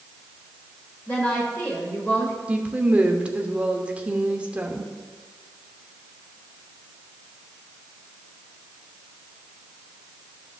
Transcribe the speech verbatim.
Then I fear you won't. Deeply moved as well as keenly stung.